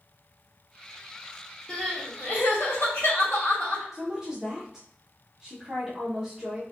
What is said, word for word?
So much as that? She cried almost joyfully.